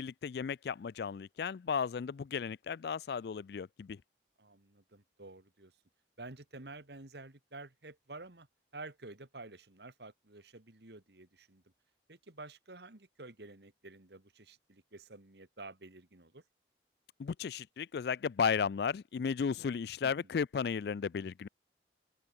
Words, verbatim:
birlikte yemek yapma canlıyken bazılarında bu gelenekler daha sade olabiliyor gibi. Anladım, doğru diyorsun. Bence temel benzerlikler hep var ama her köyde paylaşımlar farklılaşabiliyor diye düşündüm. Peki başka hangi köy geleneklerinde bu çeşitlilik ve samimiyet daha belirgin olur? Bu çeşitlilik özellikle bayramlar, imece usulü işler ve Hımm, kır panayırlarında belirgin.